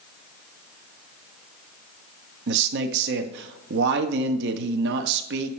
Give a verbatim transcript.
The snake said, "Why then did he not speak